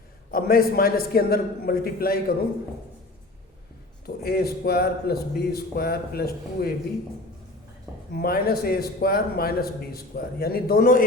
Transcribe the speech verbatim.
अब मैं इस माइनस के अंदर मल्टीप्लाई करूं तो ए square plus B square plus two A B minus A square minus B square, यानी दोनों